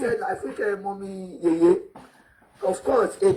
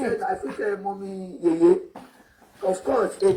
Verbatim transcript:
I think uh, mommy, yeah, yeah. Of course.